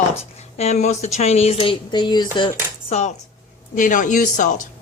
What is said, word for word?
salt. And most of the Chinese, they, they use the salt. They don't use salt.